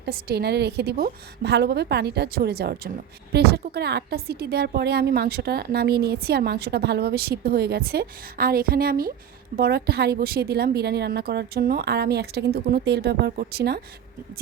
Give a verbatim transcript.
একটা স্ট্রেনারে রেখে দিব ভালোভাবে পানিটা ঝরে যাওয়ার জন্য। প্রেশার কুকারে আটটা সিটি দেওয়ার পরে আমি মাংসটা নামিয়ে নিয়েছি আর মাংসটা ভালোভাবে সিদ্ধ হয়ে গেছে। আর এখানে আমি বড় একটা হাঁড়ি বসিয়ে দিলাম বিরিয়ানি রান্না করার জন্য। আর আমি এক্সট্রা কিন্তু কোনো তেল ব্যবহার করছি না।